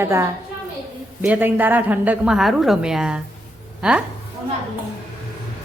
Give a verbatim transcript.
બે ત્રણ તારા ઠંડકમાં સારું રમ્યા. હા